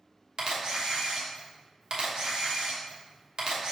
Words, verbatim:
(no speech)